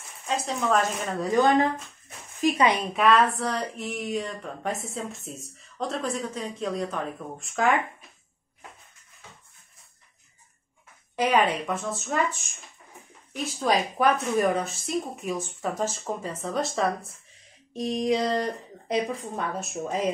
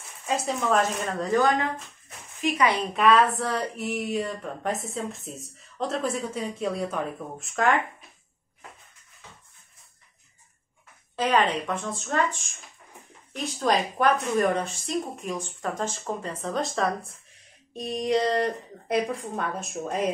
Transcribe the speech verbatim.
esta embalagem grandalhona, fica aí em casa e pronto, vai ser sempre preciso. Outra coisa que eu tenho aqui aleatória que eu vou buscar é a areia para os nossos gatos. Isto é quatro euros, cinco quilos, portanto acho que compensa bastante. E uh, é perfumada, acho eu. É